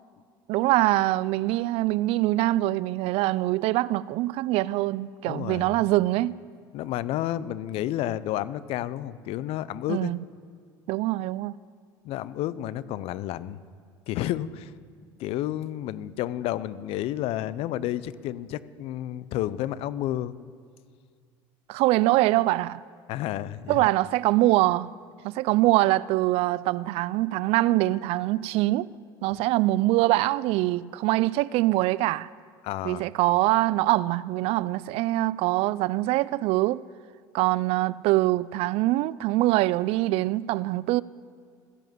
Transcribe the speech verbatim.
Đúng là mình đi ha mình đi núi Nam rồi thì mình thấy là núi Tây Bắc nó cũng khắc nghiệt hơn, kiểu, Đúng vì rồi. nó là rừng ấy. Nó mà nó mình nghĩ là độ ẩm nó cao, đúng hông? Kiểu, nó ẩm ướt ấy. Ừm, đúng rồi, đúng rồi. Nó ẩm ướt mà nó còn lạnh lạnh, kiểu kiểu, mình trong đầu mình nghĩ là nếu mà đi trekking chắc, ưm, thường phải mặc áo mưa. Không đến nỗi đấy đâu bạn ạ. À, vậy Tức hả? là nó sẽ có mùa nó sẽ có mùa là từ, ờ, tầm tháng tháng năm đến tháng chín, nó sẽ là mùa mưa bão thì không ai đi trekking mùa đấy cả. Vì sẽ À. có nó ẩm mà, vì nó ẩm nó sẽ có rắn rết các thứ. Còn, ờ, từ tháng tháng mười đổ đi đến tầm tháng tư